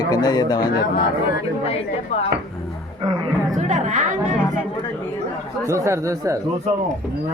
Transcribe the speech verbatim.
కింద చేద్దామని చెప్పినారు. చూస్తారు చూస్తారు